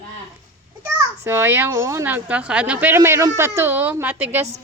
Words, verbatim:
So, ayan oh, nagkakaano. Pero mayroon pa to oh, matigas